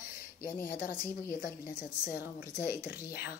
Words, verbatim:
يعني هذا راه تيبين البنات هذا الصيغه زائد الريحه